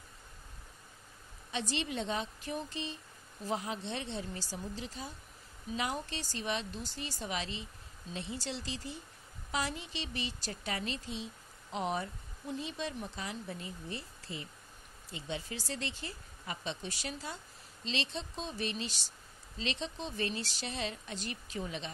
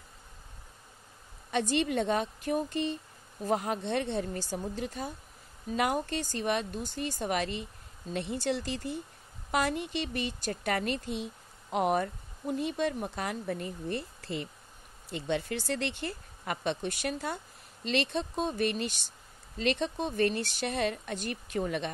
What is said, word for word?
अजीब लगा क्योंकि वहाँ घर घर में समुद्र था। नाव के सिवा दूसरी सवारी नहीं चलती थी। पानी के बीच चट्टानें थीं और उन्हीं पर मकान बने हुए थे। एक बार फिर से देखिए, आपका क्वेश्चन था लेखक को वेनिस लेखक को वेनिस शहर अजीब क्यों लगा।